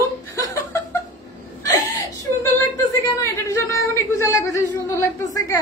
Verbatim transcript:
সুন্দর লাগতেছে কেন? এটার জন্য এখনই খুঁজে লাগবে যে সুন্দর লাগতেছে কেন।